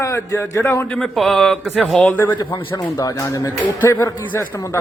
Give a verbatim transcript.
ਜਿਹੜਾ ਹੁਣ ਜਿਵੇਂ ਕਿਸੇ ਹਾਲ ਦੇ ਵਿੱਚ ਫੰਕਸ਼ਨ ਹੁੰਦਾ ਜਾਂ ਜਿਵੇਂ ਉੱਥੇ ਫਿਰ ਕੀ ਸਿਸਟਮ ਹੁੰਦਾ?